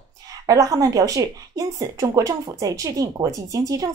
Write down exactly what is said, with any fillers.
而拉哈曼表示，因此中国政府在制定国际经济政